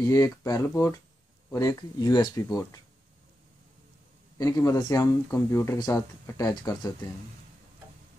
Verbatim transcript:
ये एक parallel port और एक यूएसबी पोर्ट, इनकी मदद से हम कंप्यूटर के साथ अटैच कर सकते हैं।